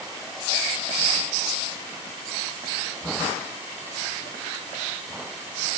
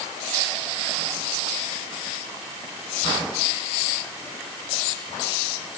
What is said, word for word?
(no speech)